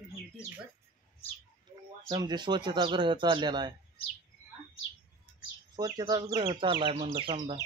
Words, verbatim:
समजे स्वच्छता ग्रह चाललेला आहे, स्वच्छताच ग्रह चाललाय म्हणलं समजा.